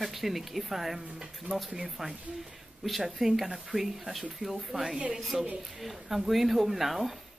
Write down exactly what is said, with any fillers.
a clinic if I am not feeling fine, which I think and I pray I should feel fine. So I'm going home now.